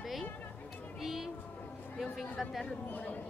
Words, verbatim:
bem? E eu venho da terra do moranguinho.